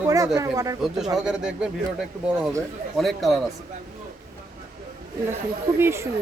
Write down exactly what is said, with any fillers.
করে আপনারা অর্ডার করতে পারেন। সহকারে দেখবেন, ভিডিওটা একটু বড় হবে, অনেক কালার আছে। খুবই সুন্দর।